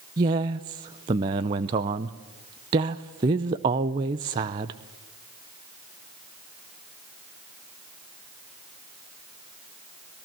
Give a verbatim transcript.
Yes, the man went on, death is always sad.